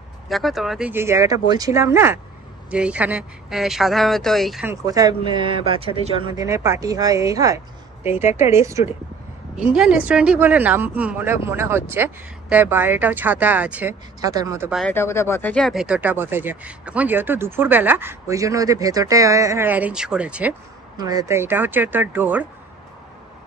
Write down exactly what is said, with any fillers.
দেখো তোমাদের যে জায়গাটা বলছিলাম না, যে এইখানে সাধারণত এইখানে কোথায় বাচ্চাদের জন্মদিনে পার্টি হয়, এই হয়, তো এটা একটা রেস্টুরেন্ট, ইন্ডিয়ান রেস্টুরেন্টই বলে নাম মনে মনে হচ্ছে। তাই বাইরেটাও ছাতা আছে, ছাতার মতো বাইরেটা বোধহয় বসা যায় আর ভেতরটা বসা যায়। এখন যেহেতু দুপুরবেলা ওই জন্য ওদের ভেতরটাই অ্যারেঞ্জ করেছে। তা এটা হচ্ছে তার ডোর।